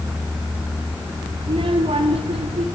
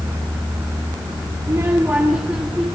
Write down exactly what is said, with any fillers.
Now one little